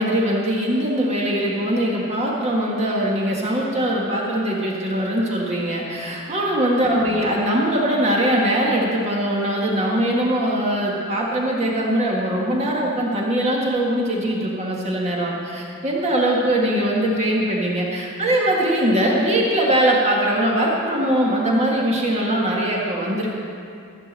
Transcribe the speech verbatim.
மாதிரி வந்து எந்தெந்த வேலைகள் இப்போ வந்து எங்க பாத்திரம் வந்து அவர் நீங்க சமைச்சா அவர் பாத்திரம் தேய்ச்சு வச்சுருவாருன்னு சொல்றீங்க. ஆனா வந்து அவங்க நம்மள விட நெறைய நேரம் எடுத்துப்பாங்க. ஒண்ணாவது நம்ம என்னமோ அஹ், பாத்திரமே தேய்க்காத மாரி அவங்க ரொம்ப நேரம் உட்காந்து தண்ணியெல்லாம் செலவு பண்ணி தேய்ச்சுக்கிட்டு இருப்பாங்க சில நேரம். எந்த அளவுக்கு நீங்க வந்து ட்ரெயின் பண்ணீங்க? அதே மாதிரி இந்த வீட்ல வேலை பார்க்குறவங்க ஒர்க் ஃப்ரம் ஹோம் அந்த மாரி விஷயங்கள்லாம் நெறைய இப்ப வந்திருக்கு.